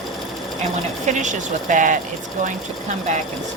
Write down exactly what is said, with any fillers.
And when it finishes with that, it's going to come back and